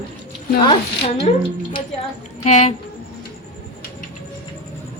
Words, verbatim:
হ্যাঁ